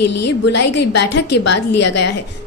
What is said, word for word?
के लिए बुलाई गई बैठक के बाद लिया गया है।